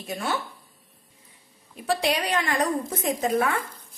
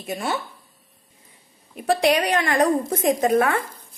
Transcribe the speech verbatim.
இப்போ தேவையான அளவு உப்பு சேர்த்துடலாம்.